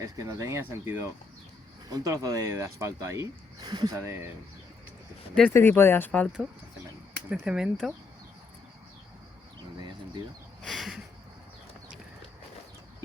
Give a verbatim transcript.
Es que no tenía sentido un trozo de, de asfalto ahí, o sea, de... De, de este tipo de asfalto, de cemento. De cemento. No tenía sentido.